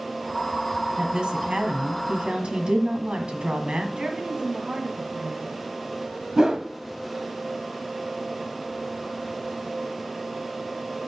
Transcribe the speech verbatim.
At this academy, he found he did not like to draw math. Germany is in the heart of the planet.